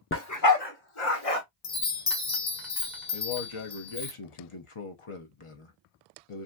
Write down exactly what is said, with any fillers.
A large aggregation can control credit better.